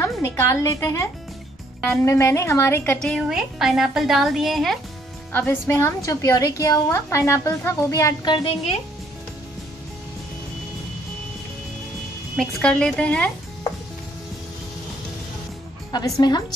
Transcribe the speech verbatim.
हम निकाल लेते हैं। पैन में मैंने हमारे कटे हुए पाइनएप्पल डाल दिए हैं। अब इसमें हम जो प्योरे किया हुआ पाइनएप्पल था वो भी ऐड कर देंगे। मिक्स कर लेते हैं। अब इसमें हम